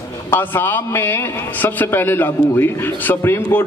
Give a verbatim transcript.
असम में सबसे पहले लागू हुई। Supreme court